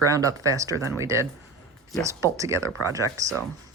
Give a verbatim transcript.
ground up faster than we did. Yeah. This bolt together project, so